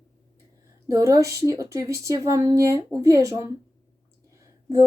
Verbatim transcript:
Dorośli oczywiście wam nie uwierzą. Wy